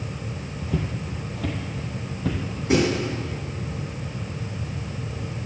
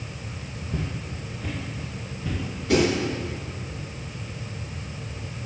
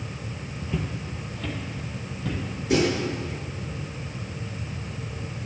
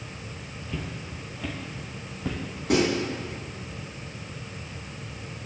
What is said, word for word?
(no speech)